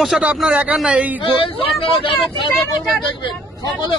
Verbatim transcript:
সমস্যাটা আপনার একার না, এই